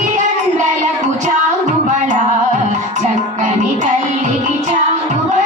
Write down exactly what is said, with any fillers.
చక్కని తల్లికి చాంగుబళ